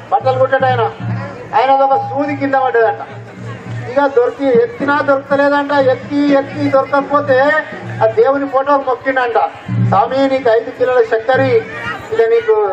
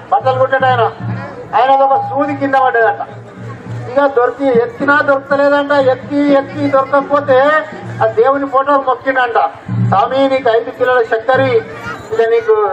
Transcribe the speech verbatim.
బట్టలు కుట్టాడు ఆయన. ఆయన ఒక సూది కింద పడ్డదట. ఇక దొరికి ఎత్తినా దొరకలేదంట. ఎత్తి ఎత్తి దొరకకపోతే ఆ దేవుని ఫోటోలు మొక్కినంట. స్వామి నీకు ఐదు కిలోల చక్కెర ఇక నీకు